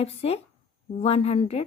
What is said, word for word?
five से one hundred